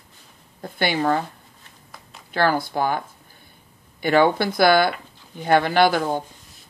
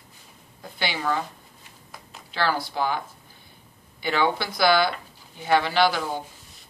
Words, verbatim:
ephemera, journal spots. It opens up. You have another little